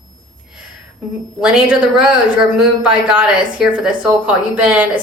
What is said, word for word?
Lineage of the Rose, you're moved by Goddess here for the soul call. You've been